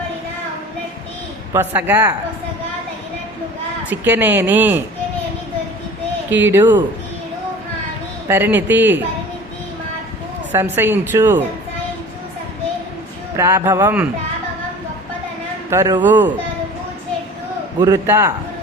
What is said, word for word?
పొసగా చిక్కెనేని కీడు పరిణితి సంశయించు ప్రాభవం తరువు గురుత